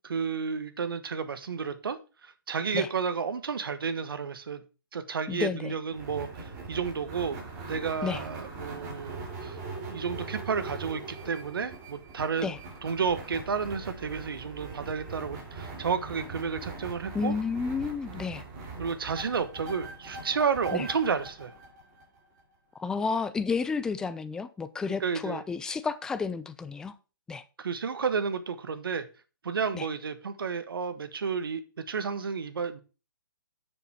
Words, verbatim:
그 일단은 제가 말씀드렸던 자기 네. 객관화가 엄청 잘 돼 있는 사람이었어요. 진짜 자기의 네네. 능력은 뭐 이 정도고 네. 내가 뭐 이 정도 캐파를 가지고 있기 때문에 뭐 다른 네. 동종업계의 다른 회사 대비해서 이 정도는 받아야겠다라고 정확하게 금액을 책정을 했고, 음. 네. 그리고 자신의 업적을 수치화를 네. 엄청 잘했어요. 아 예를 들자면요? 뭐 그러니까 그래프화 이제 이 시각화되는 부분이요? 네. 그 세국화되는 것도 그런데 그냥 뭐 네. 이제 평가에 어 매출 이 매출 상승 이번